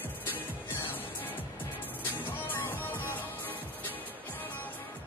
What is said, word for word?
(no speech)